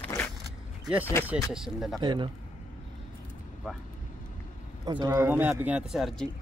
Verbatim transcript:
Yes, yes, yes, yes. Ang lalaki. Ayun, no? Diba? So, mamaya bigyan natin si R J.